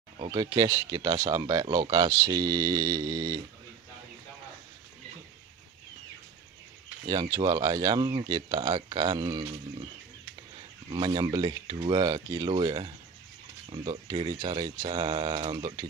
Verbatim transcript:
Oke guys, kita sampai lokasi yang jual ayam. Kita akan menyembelih dua kilo ya, untuk dirica-rica untuk di